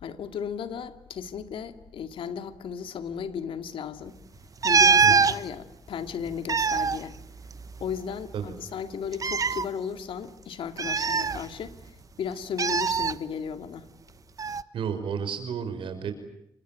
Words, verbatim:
Hani o durumda da kesinlikle e, kendi hakkımızı savunmayı bilmemiz lazım. Hani biraz derler ya pençelerini göster diye. O yüzden hani sanki böyle çok kibar olursan iş arkadaşlarına karşı biraz sövülürsün gibi geliyor bana. Yok, orası doğru. Yani pek